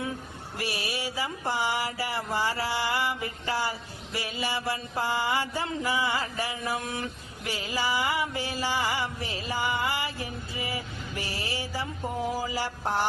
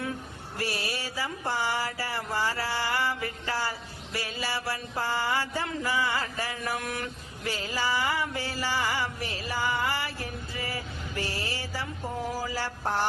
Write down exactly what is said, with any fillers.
வேதம் பாட வராவிட்டால் வேலவன் பாதம் நாடணும். வேலா வேலா வேலா என்று வேதம் போல பா